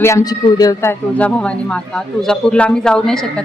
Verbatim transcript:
आमची कुलदेवता आहे तुळजाभवानी माता. तुळजापूरला आम्ही जाऊ नाही शकत